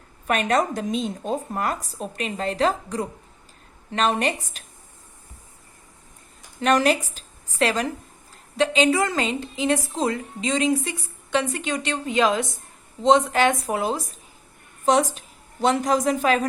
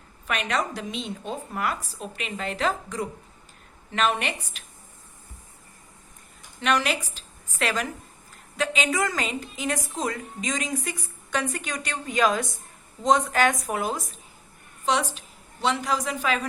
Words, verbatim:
find out the mean of marks obtained by the group. Now next, now next seven. The enrollment in a school during six consecutive years was as follows. First, one thousand five hundred